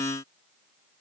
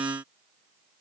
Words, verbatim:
(no speech)